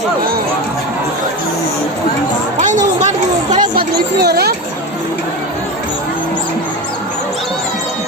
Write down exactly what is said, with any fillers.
பாட்டுக்கு கரெக்ட் பார்த்து வச்சுருவாரு.